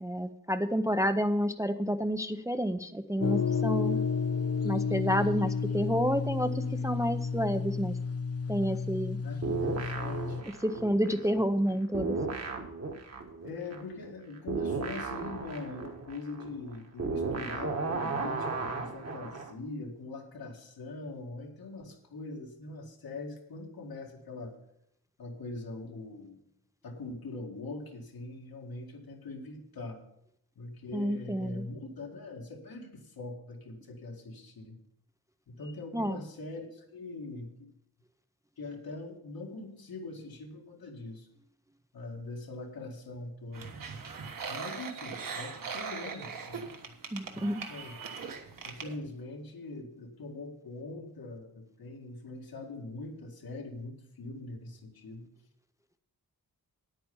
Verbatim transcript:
É, cada temporada é uma história completamente diferente. Aí tem umas que são mais pesadas, mais pro terror, e tem outras que são mais leves, mas tem esse, esse fundo de terror, né, em todas. É, porque começou assim, uma coisa de misturar fantasia com lacração, aí tem umas coisas, tem umas séries que quando começa aquela, aquela coisa, o, a cultura woke, assim, realmente eu tento evitar, porque é, muda, né? Você perde o foco daquilo que você quer assistir. Então tem algumas é. séries que, que até não consigo assistir por conta disso. Ah, dessa lacração toda. Mas, enfim, infelizmente tomou conta, tem influenciado muito a série, muito filme nesse sentido.